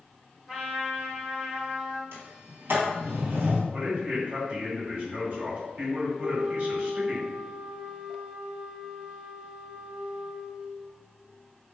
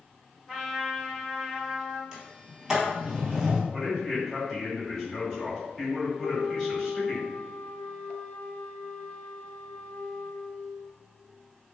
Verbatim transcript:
But if he had cut the end of his nose off, he would have put a piece of sticking